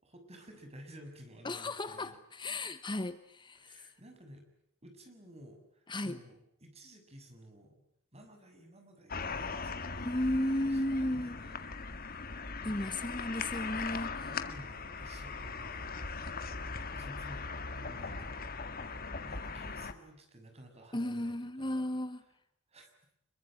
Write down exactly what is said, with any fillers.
放っておいて大丈夫っていうのはあるんですけど、はい。なんかね、うちも、はい。その、一時期その、ママがいい、ママがいいって言い続うーけてた時期があっん。て、今そうなんですよね。そうなんですよ。それで、なんか、ママケアするって言ってなかなかうー離れなくん、て、ああ。